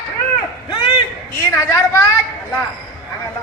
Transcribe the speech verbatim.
तीन हजार बाद